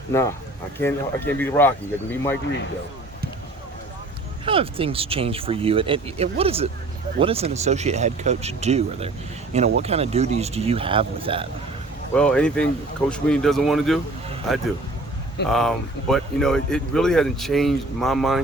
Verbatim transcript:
Nah, I can't. I can't be the Rocky. I can be Mike Reed though. How have things changed for you? And, and what is it? What does an associate head coach do? Are there, you know, what kind of duties do you have with that? Well, anything Coach Sweeney doesn't want to do, I do. Um, but you know, it, it really hasn't changed my mind.